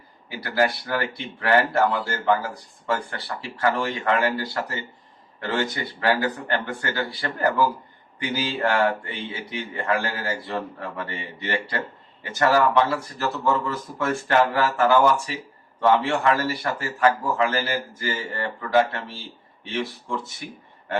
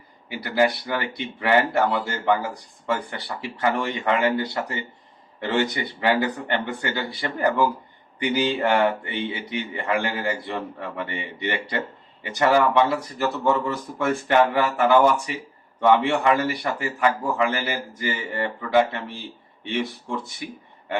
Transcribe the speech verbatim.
International একটি brand. আমাদের বাংলাদেশের সুপারস্টার শাকিব খানও এই হারল্যান্ডের সাথে রয়েছে ব্র্যান্ড অ্যাম্বাসেডর হিসেবে, এবং তিনি এই এটি হারল্যান্ডের একজন মানে ডিরেক্টর। এছাড়া বাংলাদেশের যত বড় বড় সুপারস্টাররা তারাও আছে। তো আমিও হারল্যান্ডের সাথে থাকবো, হারল্যান্ডের যে প্রোডাক্ট আমি ইউজ করছি